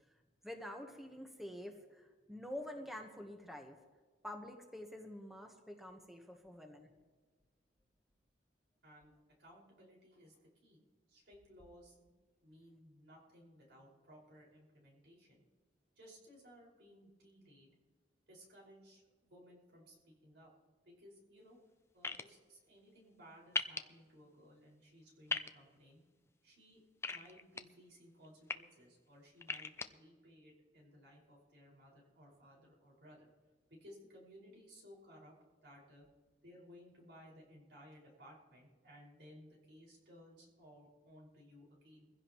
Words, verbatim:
Without feeling safe, no one can fully thrive. Public spaces must become safer for women. And accountability is the key. Strict laws mean nothing without proper implementation. Justice are being delayed, discourage women from speaking up because you know uh, if s- anything bad is happening to a girl and she's going to complain, she might be facing consequences or she might repay it in the life of their mother or father or brother because the community is so corrupt that uh, they are going to buy the entire department and then the case turns on, on to you again.